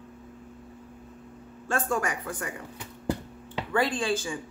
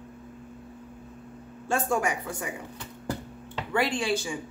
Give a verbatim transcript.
Let's go back for a second. Radiation.